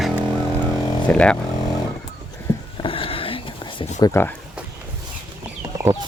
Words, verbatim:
เสร็จแล้วเสร็จก็ก็ครบ